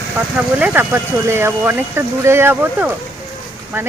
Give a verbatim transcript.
কথা বলে তারপর চলে যাব, অনেকটা দূরে যাব তো, মানে